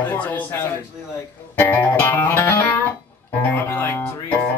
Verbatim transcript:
It's actually like. Probably like three.